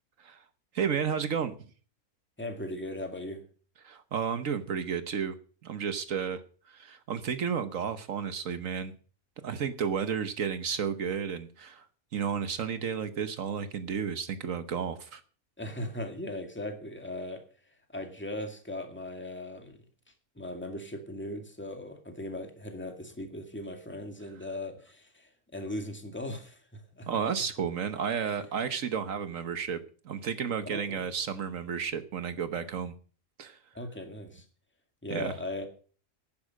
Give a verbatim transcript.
Hey man, how's it going? Yeah, pretty good. How about you? Uh, I'm doing pretty good too. I'm just uh I'm thinking about golf, honestly, man. I think the weather is getting so good and you know, on a sunny day like this, all I can do is think about golf. Yeah, exactly. Uh, I just got my um, my membership renewed, so I'm thinking about heading out this week with a few of my friends and uh, and losing some golf. Oh, that's cool, man. I uh I actually don't have a membership. I'm thinking about getting a Okay. summer membership when I go back home. Okay, nice. Yeah, Yeah.